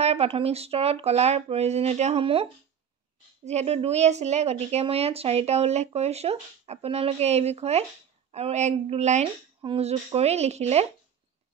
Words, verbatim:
প্ৰাথমিক স্তৰত কলাৰ প্ৰয়োজনীয়তাসমূহ যিহেতু দুই আছিলে গতিকে মই ইয়াত চাৰিটা উল্লেখ কৰিছোঁ। আপোনালোকে এই বিষয়ে আৰু এক দুলাইন সংযোগ কৰি লিখিলে